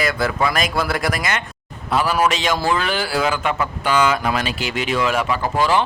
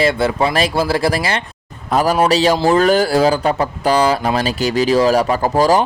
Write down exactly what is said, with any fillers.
விற்பனைக்கு வந்திருக்குதுங்க. அதனுடைய முழு விவரத்தை பற்றி நம்ம இன்னைக்கு வீடியோவில் பார்க்க போகிறோம்.